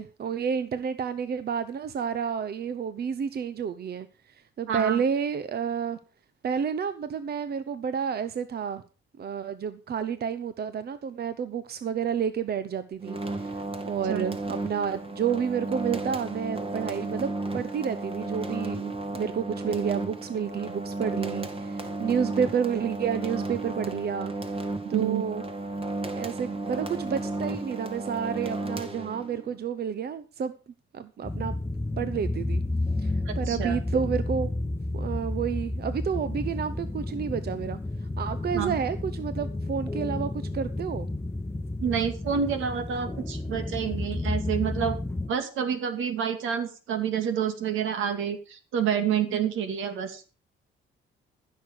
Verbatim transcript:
और ये इंटरनेट आने के बाद ना सारा ये हॉबीज़ ही चेंज हो गई हैं। तो हाँ। पहले अ, पहले ना मतलब मैं मेरे को बड़ा ऐसे था, अ, जब खाली टाइम होता था ना तो मैं तो बुक्स वगैरह लेके बैठ जाती थी। और अच्छा। अपना जो भी मेरे को मिलता मैं पढ़ाई मतलब पढ़ती रहती थी, जो भी मेरे को कुछ मिल गया, बुक्स मिल गई बुक्स पढ़ ली, न्यूज़पेपर मिल गया न्यूज़पेपर पढ़ लिया। तो ऐसे मतलब कुछ बचता ही नहीं था, मैं सारे अपना जहाँ मेरे को जो मिल गया सब अप, अपना पढ़ लेती थी। पर अच्छा। अभी तो मेरे को अ, वही, अभी तो हॉबी के नाम पे कुछ नहीं बचा मेरा। आपका ऐसा हाँ। है कुछ, मतलब फोन के अलावा कुछ करते हो? नहीं, फोन के अलावा तो कुछ बचा ही नहीं ऐसे, मतलब बस कभी कभी बाई चांस कभी जैसे दोस्त वगैरह आ गए तो बैडमिंटन खेल लिया बस।